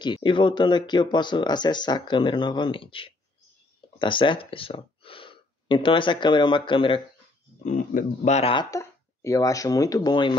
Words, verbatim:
aqui. E voltando aqui, eu posso acessar a câmera novamente. Tá certo, pessoal? Então essa câmera é uma câmera barata. E eu acho muito bom a imagem.